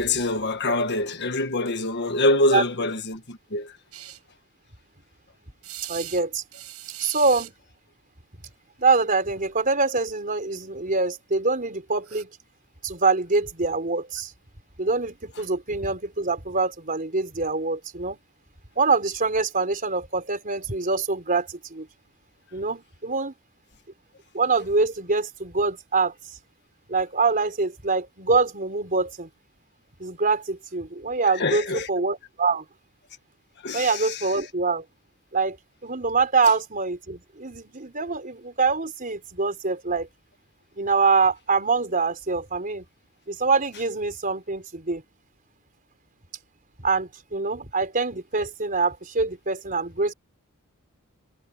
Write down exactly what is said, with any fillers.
getting overcrowded. Everybody's almost almost everybody's into tech. I get. So that's what I think. A content sense is not is yes, they don't need the public to validate their words. They don't need people's opinion, people's approval to validate their words, you know. One of the strongest foundation of contentment too is also gratitude. You know, even one of the ways to get to God's heart, like how will I say it's like God's mumu button is gratitude. When you are grateful for what you have, when you are grateful for what you have, like even no matter how small it is, it's, it's even, if we can even see it God self like in our amongst ourselves. I mean, if somebody gives me something today and you know I thank the person, I appreciate the person, I'm grateful